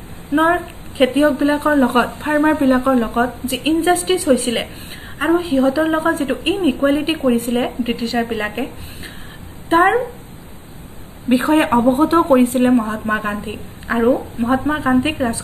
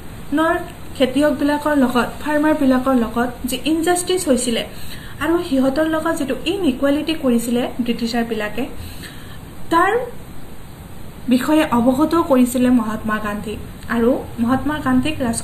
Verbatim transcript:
নৰ খেতিয়ক বিলাকৰ লগত ফাৰ্মাৰ বিলাকৰ লগত যে ইনজাস্টিস হৈছিলে আৰু হিহতৰ লগত যেটো ইনইকুৱেলিটি কৰিছিলে ব্ৰিটিছাৰ বিলাকে তাৰ বিষয়ে অৱগত কৰিছিলে মহাত্মা গান্ধী আৰু মহাত্মা গান্ধীক